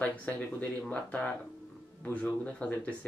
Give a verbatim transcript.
tá em sangue, ele poderia matar o jogo, né? Fazer ele ter